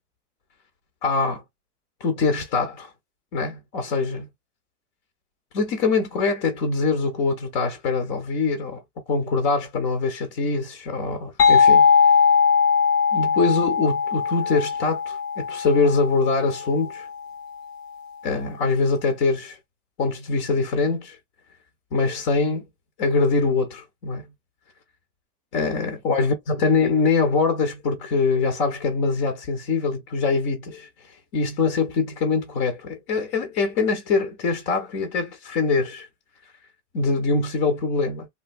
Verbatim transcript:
a tu teres tato, né? Ou seja, politicamente correto é tu dizeres o que o outro está à espera de ouvir, ou, ou concordares para não haver chatices, ou enfim. Depois o, o, o tu teres tato é tu saberes abordar assuntos, é, às vezes até teres pontos de vista diferentes, mas sem agredir o outro, não é? É, ou às vezes até nem, nem abordas porque já sabes que é demasiado sensível e tu já evitas. E isto não é ser politicamente correto. É, é, é apenas ter, teres tato e até te defenderes de, de um possível problema.